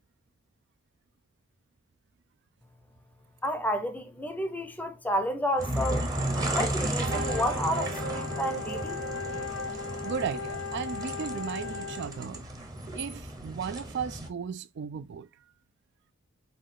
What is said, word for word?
I agree. Maybe we should challenge ourselves, like reducing one hour of screen time daily. Good idea. And we can remind each other if one of us goes overboard.